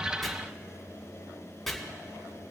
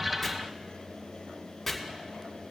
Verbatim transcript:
(no speech)